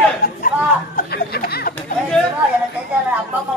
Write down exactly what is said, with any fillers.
எனக்கு தெரிஞ்ச அப்பா அம்மா